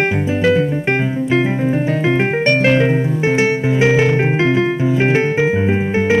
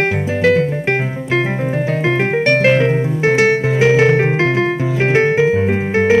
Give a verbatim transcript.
(no speech)